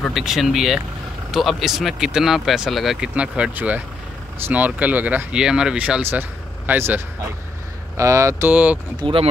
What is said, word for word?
Protection भी है। तो अब इसमें कितना पैसा लगा, कितना खर्च हुआ है, स्नॉर्कल वगैरह, ये हमारे विशाल सर। Hi sir. हाय। तो पूरा